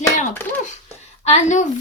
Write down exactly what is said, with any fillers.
Claire, pouf, à nos